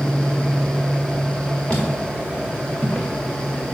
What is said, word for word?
(no speech)